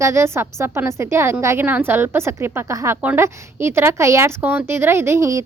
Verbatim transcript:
ಅದು ಸಪ್ ಸಪ್ ಅನ್ನಿಸ್ತೈತಿ. ಹಂಗಾಗಿ ನಾನು ಸ್ವಲ್ಪ ಸಕ್ರೆ ಪಾಕ ಹಾಕ್ಕೊಂಡು ಈ ಥರ ಕೈ ಆಡಿಸ್ಕೊತಿದ್ರೆ ಇದು ಈ